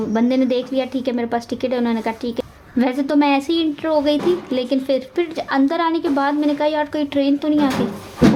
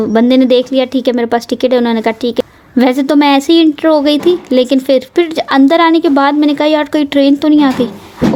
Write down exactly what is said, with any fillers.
बंदे ने देख लिया, ठीक है मेरे पास टिकट है, उन्होंने कहा ठीक है। वैसे तो मैं ऐसे ही इंटर हो गई थी, लेकिन फिर फिर अंदर आने के बाद मैंने कहा यार कोई ट्रेन तो नहीं आ गई।